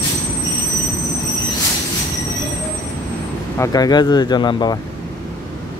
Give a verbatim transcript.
好，改个子就能吧。